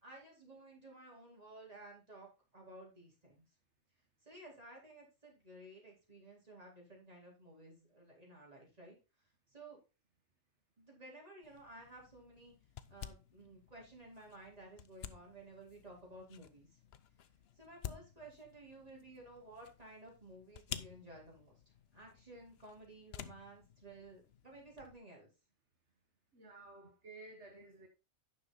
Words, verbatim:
I just go into my own world and talk about these things. So yes, I think it's a great experience to have different kind of movies uh, like, in our life, right? So the whenever you know I have so many uh, mm, question in my mind that is going on whenever we talk about movies. So my first question to you will be, you know, what kind of movies do you enjoy the most? Action, comedy, romance, thrill, or maybe something else? Yeah, okay, that is it.